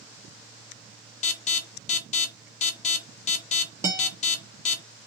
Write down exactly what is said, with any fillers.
(no speech)